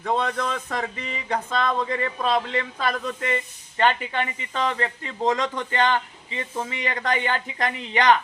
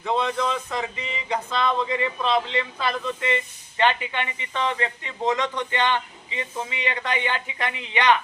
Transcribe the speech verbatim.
जवळजवळ सर्दी घसा वगैरे प्रॉब्लेम चालत होते, त्या ठिकाणी तिथं व्यक्ती बोलत होत्या की तुम्ही एकदा या ठिकाणी या.